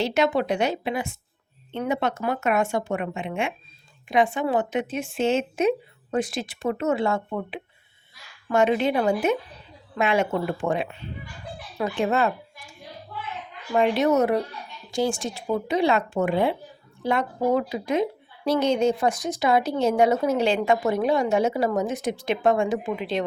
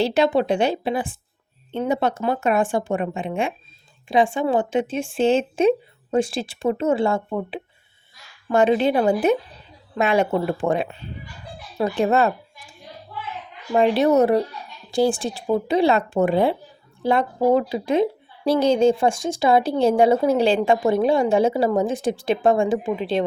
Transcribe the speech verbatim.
லைட்டாக போட்டதை இப்போ நான் இந்த பக்கமாக க்ராஸாக போடுறேன் பாருங்கள். க்ராஸாக மொத்தத்தையும் சேர்த்து ஒரு ஸ்டிச் போட்டு ஒரு லாக் போட்டு மறுபடியும் நான் வந்து மேலே கொண்டு போகிறேன். ஓகேவா? மறுபடியும் ஒரு செயின் ஸ்டிச் போட்டு லாக் போடுறேன். லாக் போட்டுட்டு நீங்கள் இதை ஃபஸ்ட்டு ஸ்டார்டிங் எந்த அளவுக்கு நீங்கள் லென்த்தாக போகிறீங்களோ அந்த அளவுக்கு நம்ம வந்து ஸ்டெப் ஸ்டெப்பாக வந்து போட்டுகிட்டே